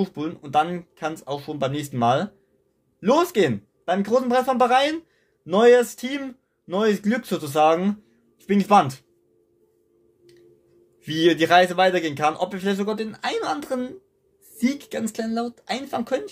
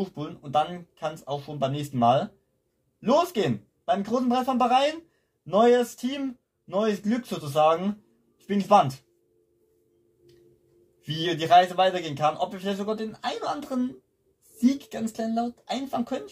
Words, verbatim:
vorspulen und dann kann es auch schon beim nächsten Mal losgehen. Beim großen Preis von Bahrain. Neues Team, neues Glück sozusagen. Ich bin gespannt, wie die Reise weitergehen kann. Ob wir vielleicht sogar den einen oder anderen Sieg ganz klein laut einfangen können.